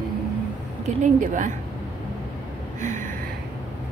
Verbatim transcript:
Galing, di ba?